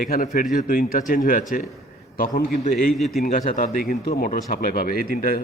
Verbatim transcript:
এখানে ফের যেহেতু ইন্টারচেঞ্জ হয়ে আছে তখন কিন্তু এই যে তিন গাছা তার দিয়ে কিন্তু মোটর সাপ্লাই পাবে। এই তিনটা